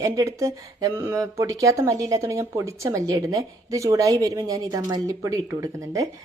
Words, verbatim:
എൻ്റെ അടുത്ത് പൊടിക്കാത്ത മല്ലി ഇല്ലാത്തതുകൊണ്ട് ഞാൻ പൊടിച്ച മല്ലി ഇടുന്നത്. ഇത് ചൂടായി വരുമ്പോൾ ഞാൻ ഇതാ മല്ലിപ്പൊടി ഇട്ട് കൊടുക്കുന്നുണ്ട്.